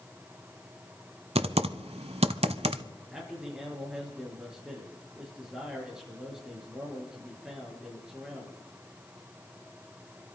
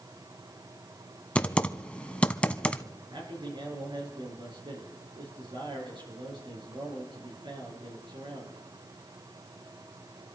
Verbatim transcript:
After the animal has been thus fitted, its desire is for those things normally to be found in its surroundings.